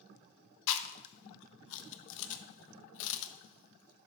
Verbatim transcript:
(no speech)